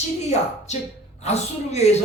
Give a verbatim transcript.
시리아 즉 아수르에서